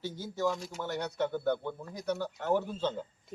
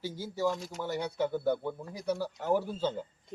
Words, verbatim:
Drafting घेईन तेव्हा मी तुम्हाला ह्याच कागद दाखवत म्हणून हे त्यांना आवर्जून सांगा.